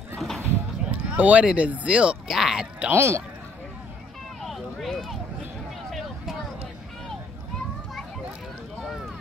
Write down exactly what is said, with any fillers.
Order the zip. God damn.